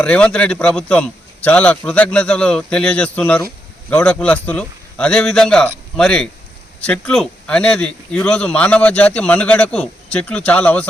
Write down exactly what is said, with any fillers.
రేవంత్ రెడ్డి ప్రభుత్వం చాలా కృతజ్ఞతలు తెలియజేస్తున్నారు గౌడ కులస్తులు. అదేవిధంగా మరి చెట్లు అనేది ఈరోజు మానవ జాతి మనుగడకు చెట్లు చాలా అవసరం.